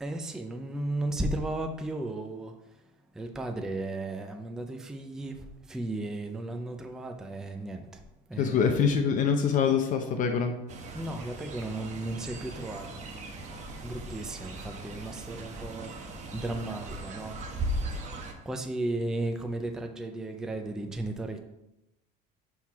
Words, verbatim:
Eh sì, non, non si trovava più. E il padre ha mandato i figli, i figli non l'hanno trovata e niente. E scusa, e E- finisce così- e non si sa dove sta sta pecora. no, la pecora non, non si è più trovata. Bruttissima, infatti è una storia un po' drammatica, no? Quasi come le tragedie greche dei genitori.